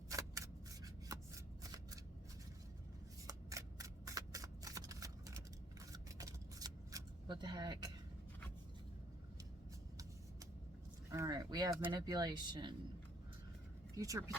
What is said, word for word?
What the heck? All right, we have manipulation. Future